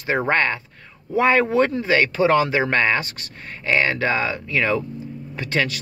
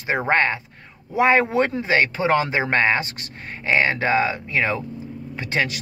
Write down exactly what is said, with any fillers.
their wrath, why wouldn't they put on their masks and, uh, you know, potentially